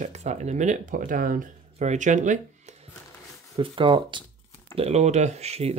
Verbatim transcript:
check that in a minute. Put her down very gently. We've got a little order sheet